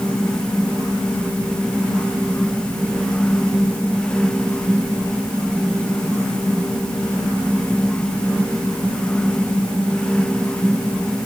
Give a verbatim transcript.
(no speech)